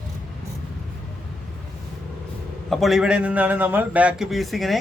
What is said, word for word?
അപ്പോൾ ഇവിടെ നിന്നാണ് നമ്മൾ ബാക്ക് പീസ് ഇങ്ങനെ